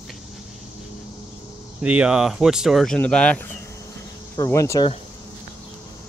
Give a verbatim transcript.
the uh, wood storage in the back for winter.